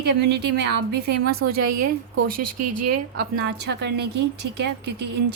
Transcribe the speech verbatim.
community में आप भी फेमस हो जाइए, कोशिश कीजिए अपना अच्छा करने की, ठीक है, क्योंकि इन